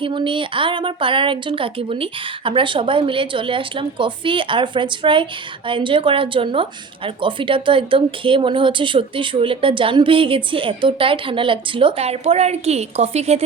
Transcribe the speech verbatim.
কাকিমুনি আর আমার পাড়ার একজন কাকিমুনি আমরা সবাই মিলে চলে আসলাম কফি আর ফ্রেঞ্চ ফ্রাই এনজয় করার জন্য। আর কফিটা তো একদম খেয়ে মনে হচ্ছে সত্যি শরীরে একটা জান পেয়ে গেছি, এতটাই ঠান্ডা লাগছিল। তারপর আর কি কফি খেতে